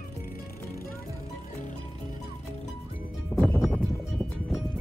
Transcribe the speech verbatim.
(no speech)